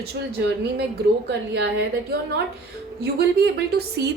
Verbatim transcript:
spiritual journey में grow कर लिया है, that you are not, you will be able to see